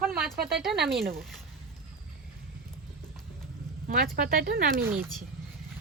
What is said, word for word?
এখন মাছ পাতাটা নামিয়ে নেব। মাছ পাতাটা নামিয়ে নিয়েছি।